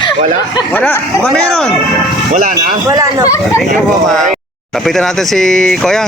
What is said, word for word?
Wala? Wala. Mga meron. Wala na? Wala na. Thank you po, ma'am. Lapitan natin si Koyang.